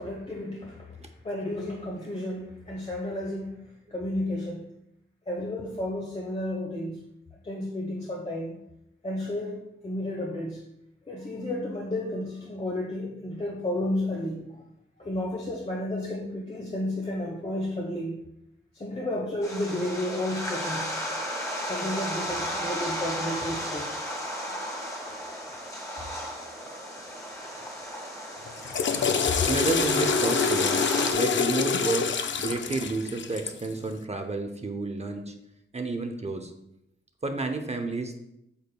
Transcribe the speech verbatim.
productivity by reducing confusion and standardizing communication. Everyone follows similar routines, attends meetings on time, and share immediate updates. It's easier to maintain consistent quality and detect problems early. In offices, managers can quickly sense if an employee is struggling simply by observing the behavior or expressions, something that becomes more important in this stage. Another thing is cost saving, like remote work greatly reduces the expense on travel, fuel, lunch, and even clothes. For many families,